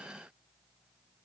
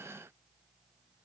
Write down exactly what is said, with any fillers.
(no speech)